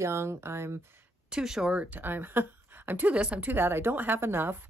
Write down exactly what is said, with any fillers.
young, I'm too short, I'm I'm too this, I'm too that, I don't have enough.